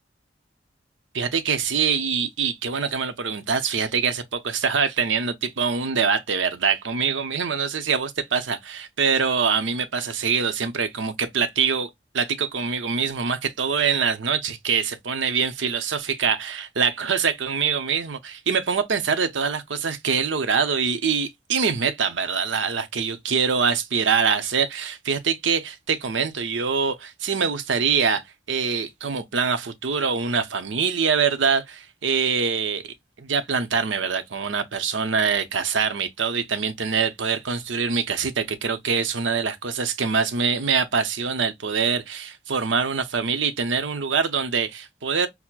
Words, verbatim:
Fíjate que sí, y, y qué bueno que me lo preguntas. Fíjate que hace poco estaba teniendo tipo un debate, ¿verdad? Conmigo mismo, no sé si a vos te pasa, pero a mí me pasa seguido, siempre como que platico, platico conmigo mismo, más que todo en las noches, que se pone bien filosófica la cosa conmigo mismo, y me pongo a pensar de todas las cosas que he logrado y, y, y mis metas, ¿verdad? La- las que yo quiero aspirar a hacer. Fíjate que te comento, yo sí me gustaría eh, como plan a futuro una familia, ¿verdad? Eh, ya plantarme, ¿verdad? Con una persona, eh, casarme y todo, y también tener, poder construir mi casita, que creo que es una de las cosas que más me, me apasiona, el poder formar una familia y tener un lugar donde poder